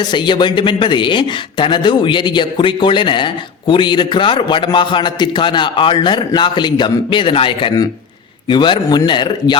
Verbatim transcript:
செய்ய வேண்டும் என்பதே தனது உயரிய குறிக்கோள் என கூறியிருக்கிறார் வடமாகாணத்திற்கான ஆளுநர் நாகலிங்கம் வேதநாயகன். இவர் முன்னர்